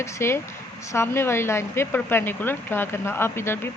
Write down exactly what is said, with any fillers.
से सामने वाली लाइन पे परपेंडिकुलर ड्रा करना। आप इधर भी